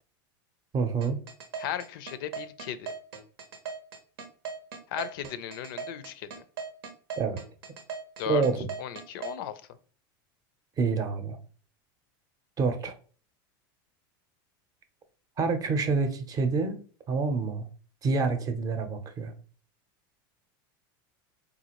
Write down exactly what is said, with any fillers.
Hı hı. Her köşede bir kedi. Her kedinin önünde üç kedi. Evet. Dört, On. on iki, on altı. Değil abi. Dört. Her köşedeki kedi, tamam mı, diğer kedilere bakıyor.